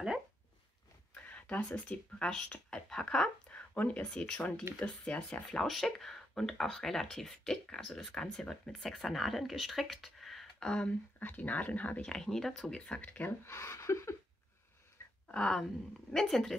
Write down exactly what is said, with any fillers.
Das ist die Brushed Alpaca und ihr seht schon, die ist sehr, sehr flauschig und auch relativ dick. Also das Ganze wird mit sechser Nadeln gestrickt. Ähm, ach, die Nadeln habe ich eigentlich nie dazu gesagt, gell? ähm, wenn es interessiert,